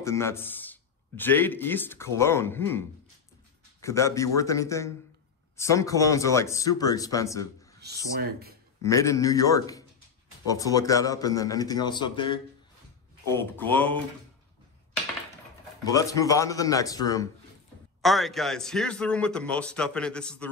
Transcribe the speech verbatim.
Then that's Jade East cologne. Hmm. Could that be worth anything? Some colognes are like super expensive. Swank. Made in New York. We'll have to look that up. And then anything else up there? Old Globe. Well, let's move on to the next room. All right, guys, here's the room with the most stuff in it. This is the